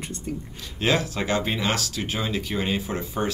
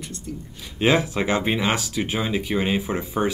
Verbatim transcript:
Interesting. Yeah, it's like I've been asked to join the Q and A for the first